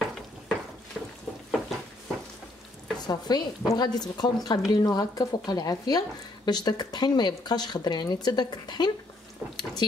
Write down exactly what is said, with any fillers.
صافي. وغادي تبقاو مقابلينو هكا فوق العافيه باش داك الطحين ما يبقاش خضر، يعني حتى داك الطحين